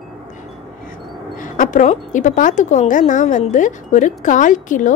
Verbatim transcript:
அப்புறம் இப்போ பார்த்துக்கோங்க, நான் வந்து ஒரு கால் கிலோ